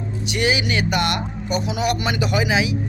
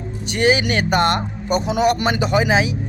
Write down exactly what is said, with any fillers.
যে নেতা কখনো অপমানিত হয় নাই